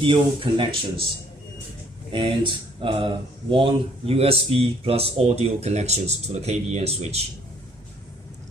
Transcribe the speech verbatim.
dual connections and uh, one U S B plus audio connections to the K V M switch.